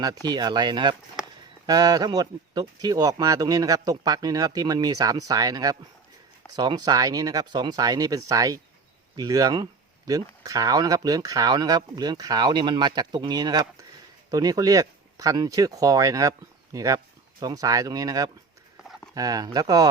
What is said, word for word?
หน้าที่อะไรนะครับเอ่อทั้งหมดที่ออกมาตรงนี้นะครับตรงปลั๊กนี้นะครับที่มันมีสามสายนะครับสองสายนี้นะครับสองสายนี้เป็นสายเหลืองเหลืองขาวนะครับเหลืองขาวนะครับเหลืองขาวนี่มันมาจากตรงนี้นะครับตัวนี้เขาเรียกพันธุ์ชื่อคอยนะครับนี่ครับสองสายตรงนี้นะครับอ่าแล้วก็